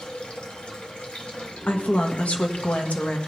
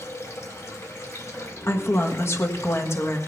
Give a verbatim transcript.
I flung a swift glance around.